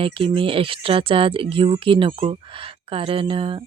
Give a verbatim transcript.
की मी extra charge घेऊ की नको, कारण